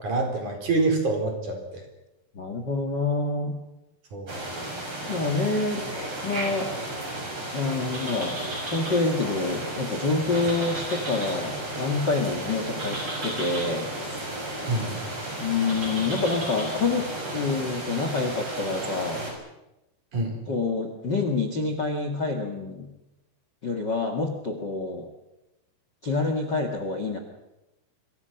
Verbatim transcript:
かなって、まあ、急にふと思っちゃって。なるほどな。そう。まあね、まあ、あの、まあ、関係だけど、やっぱ上京してから何回も地元帰ってて、うん、やっぱなんか家族と仲良かったからさ、うん、こう、年にいち、にかい帰るよりは、もっとこう、気軽に帰れた方がいいなっ